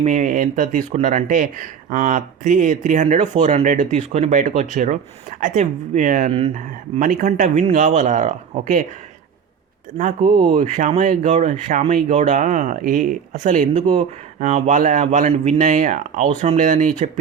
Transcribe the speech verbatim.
మేము ఎంత తీసుకున్నారంటే three three hundred four hundred తీసుకొని బయటకు వచ్చారు. అయితే మణికంఠ విన్ కావాలా? ఓకే, నాకు శ్యామయ్య గౌడ శ్యామయ్య గౌడ ఏ అసలు ఎందుకు వాళ్ళ వాళ్ళని విన్ అయ్యే అవసరం లేదని చెప్పి